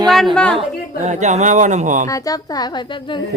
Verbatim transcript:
วันบ่เออเจ้ามาบ่น้ำหอมอ่ะจับถ่ายคอยแป๊บนึง